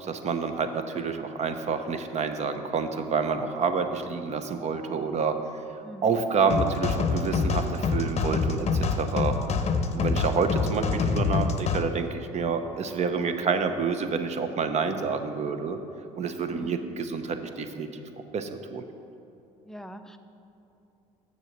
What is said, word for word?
dass man dann halt natürlich auch einfach nicht nein sagen konnte, weil man auch Arbeit nicht liegen lassen wollte oder Mhm. Aufgaben natürlich auch gewissenhaft erfüllen wollte und et cetera. Und wenn ich da heute zum Beispiel drüber nachdenke, da denke ich mir, es wäre mir keiner böse, wenn ich auch mal nein sagen würde und es würde mir gesundheitlich definitiv auch besser tun. Ja.